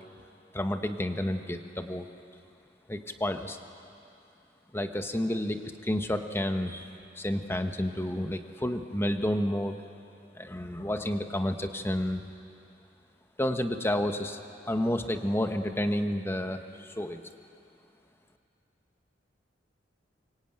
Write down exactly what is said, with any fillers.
traumatic the internet get about like spoilers. Like a single leaked screenshot can send fans into like full meltdown mode, and watching the comment section turns into chaos is almost like more entertaining the show itself.